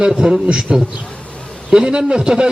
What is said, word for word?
korunmuştu. Gelinen noktada